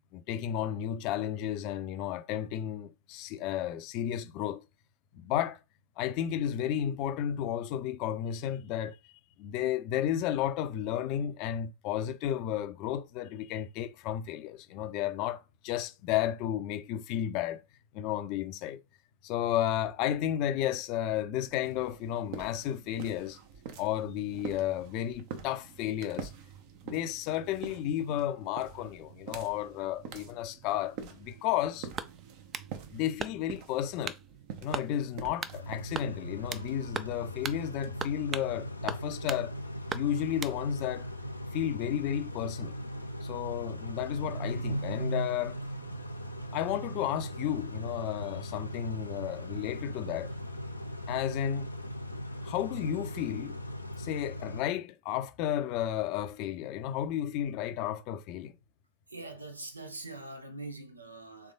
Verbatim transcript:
taking on new challenges and you know attempting se- uh, serious growth. But I think it is very important to also be cognizant that there there is a lot of learning and positive uh, growth that we can take from failures. You know, they are not just there to make you feel bad, you know, on the inside. So uh, I think that yes, uh, this kind of you know massive failures or the uh, very tough failures, they certainly leave a mark on you, you know, or uh, even a scar, because they feel very personal. You know, it is not accidental. You know, these the failures that feel the toughest are usually the ones that feel very very personal. So that is what I think. And uh, I wanted to ask you, you know, uh, something uh, related to that, as in, how do you feel, say, right after uh, a failure? You know, how do you feel right after failing? Yeah, that's that's uh, an amazing uh,